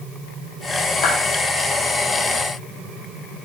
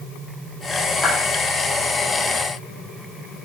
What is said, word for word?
(no speech)